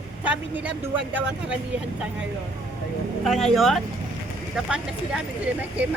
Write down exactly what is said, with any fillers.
Sabi nila duwag daw ang karamihan sa ngayon. Sa ngayon, dapat na sinabi nila kay